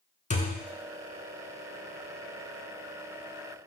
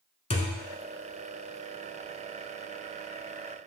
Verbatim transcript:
(no speech)